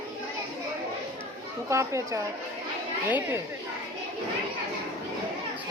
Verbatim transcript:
तू कहाँ पे चाह? यहीं पे?